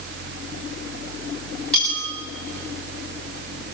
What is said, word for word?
(no speech)